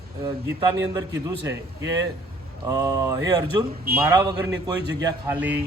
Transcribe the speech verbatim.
ગીતાની અંદર કીધું છે કે હે અર્જુન, મારા વગરની કોઈ જગ્યા ખાલી